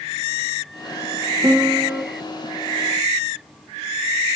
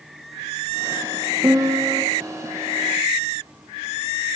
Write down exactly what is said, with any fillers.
(no speech)